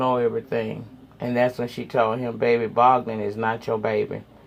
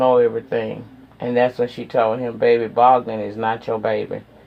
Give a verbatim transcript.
know everything. And that's when she told him, baby, Bogdan is not your baby.